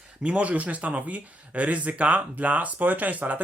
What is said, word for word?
mimo że już nie stanowi ryzyka dla społeczeństwa. Dlatego